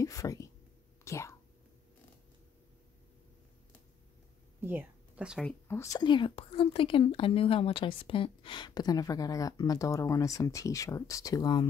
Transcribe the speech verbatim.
free. Yeah. Yeah, that's right. I was sitting here, I'm thinking I knew how much I spent, but then I forgot I got my daughter wanted some t-shirts to um